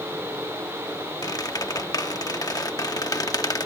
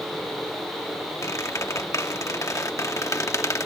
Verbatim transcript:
(no speech)